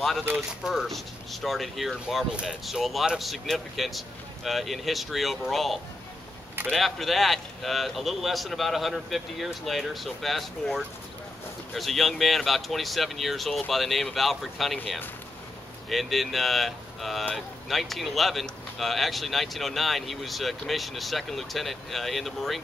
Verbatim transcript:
A lot of those first started here in Marblehead, so a lot of significance uh, in history overall. But after that, uh, a little less than about one hundred fifty years later, so fast forward, there's a young man about twenty-seven years old by the name of Alfred Cunningham. And in uh, uh, nineteen eleven, uh, actually nineteen oh nine, he was uh, commissioned as second lieutenant uh, in the Marine